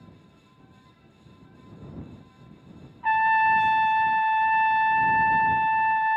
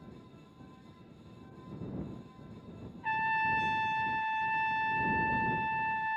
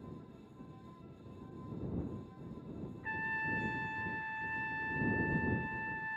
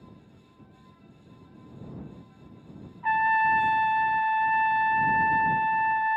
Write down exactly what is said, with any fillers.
(no speech)